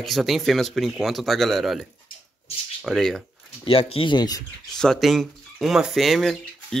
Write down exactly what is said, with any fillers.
Aqui só tem fêmeas por enquanto, tá, galera? Olha. Olha aí, ó. E aqui, gente, só tem uma fêmea